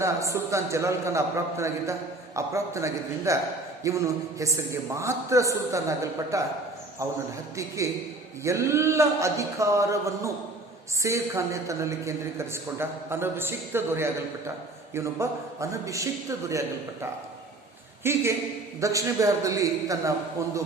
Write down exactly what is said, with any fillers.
ಸುಲ್ತಾನ್ ಜಲಾಲ್ ಖಾನ್ ಅಪ್ರಾಪ್ತನಾಗಿದ್ದ. ಅಪ್ರಾಪ್ತನಾಗಿದ್ದರಿಂದ ಇವನು ಹೆಸರಿಗೆ ಮಾತ್ರ ಸುಲ್ತಾನ್ ಆಗಲ್ಪಟ್ಟ. ಅವನನ್ನು ಹತ್ತಿಕ್ಕೆ ಎಲ್ಲ ಅಧಿಕಾರವನ್ನು ಶೇರ್ ಖಾನ್ನೇ ತನ್ನಲ್ಲಿ ಕೇಂದ್ರೀಕರಿಸಿಕೊಂಡ. ಅನಭಿಷಿಕ್ತ ದೊರೆಯಾಗಲ್ಪಟ್ಟ. ಇವನೊಬ್ಬ ಅನಭಿಷಿಕ್ತ ದೊರೆಯಾಗಲ್ಪಟ್ಟ. ಹೀಗೆ ದಕ್ಷಿಣ ಬಿಹಾರದಲ್ಲಿ ತನ್ನ ಒಂದು